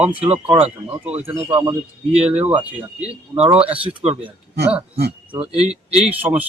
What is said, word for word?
Form fill up করার জন্য। তো এখানে তো আমাদের বিএলএও আছে আর কি, ওনারাও অ্যাসিস্ট করবে আর কি। হ্যাঁ, তো এই এই সমস্যা